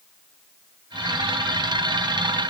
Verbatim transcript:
(no speech)